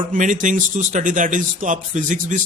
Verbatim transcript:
many things to study, that is तो आप physics भी